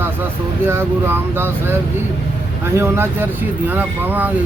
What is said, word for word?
ਆਸਾ ਸੋਧਿਆ ਗੁਰੂ ਰਾਮਦਾਸ ਸਾਹਿਬ ਜੀ, ਅਸੀਂ ਉਹਨਾਂ ਚਿਰ ਸ਼ਹੀਦੀਆਂ ਨਾ ਪਾਵਾਂਗੇ